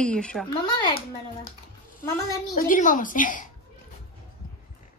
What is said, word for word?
Yaşa. Mama verdim ben ona. Mamalarını yiyecek. Ödül maması.